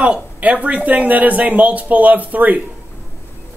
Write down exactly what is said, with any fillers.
Everything that is a multiple of three.